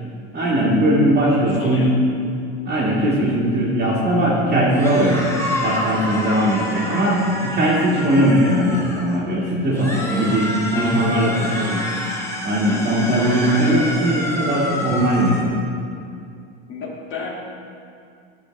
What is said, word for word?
Aynen. Bölüm başlıyor, sonu yok. Aynen. Kesiyorsun. Bitir. Yansın ama hikayesi oluyor. Baştan sonra devam ediyor. Ama hikayesi hiç oynamıyor. Böyle sürpriz olmak gibi. Aynen. Konser oynamayı